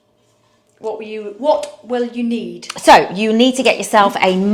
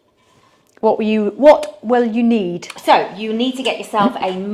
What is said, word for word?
What will you, what will you need? So you need to get yourself a